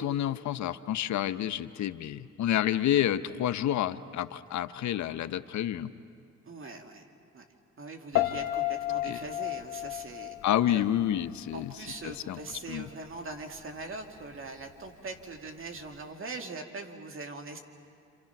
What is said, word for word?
retourner en France. Alors quand je suis arrivé, j'étais mais on est arrivé, heu, trois jours a apr après la la date prévue, hein. Ouais, ouais, ouais. Oui, vous deviez être complètement Et déphasés, hein, ça c'est ah oui, oui, oui, en c'est plus, c'est heu, assez vous passez, heu, impressionnant. vraiment d'un extrême à l'autre, la la tempête de neige en Norvège et après vous vous allez en Es